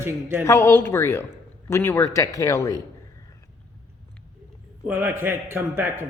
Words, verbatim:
Then, how old were you when you worked at K O L E? Well, I can't come back